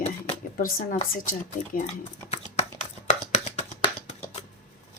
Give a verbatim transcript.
क्या है, ये पर्सन आपसे चाहते क्या है।